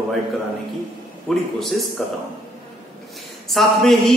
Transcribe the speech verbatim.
Provide कराने की पूरी कोशिश कर रहा हूं। साथ में ही